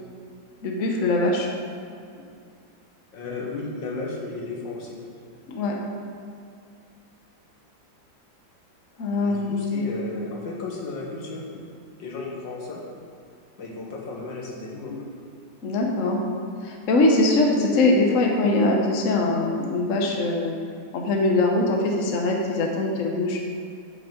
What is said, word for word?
Le buffle, la vache? Heu, oui, la vache et l'éléphant aussi. Ouais. Et du coup, c'est, Hem. heu, en fait, comme c'est dans la culture, les gens ils croient en ça, bah, ils vont pas faire de mal à ces animaux. D'accord. Bah, oui, c'est sûr, tu sais, des fois, quand il y a, tu sais, un une vache, heu, en plein milieu de la route, en fait, ils s'arrêtent, ils attendent qu'elle bouge.